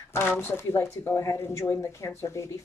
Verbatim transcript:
Um, so if you'd like to go ahead and join the Cancer Baby